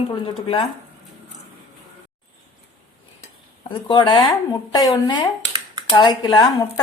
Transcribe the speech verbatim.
புழிஞ்சு விட்டுக்கலாம். அது கூட முட்டை ஒன்று கலக்கலாம். முட்டை